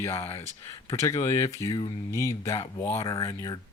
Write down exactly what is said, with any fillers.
eyes, particularly if you need that water and you're